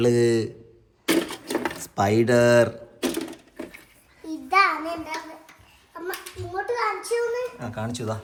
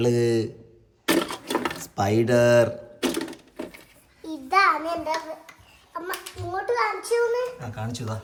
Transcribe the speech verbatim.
Spider. കാണിച്ചു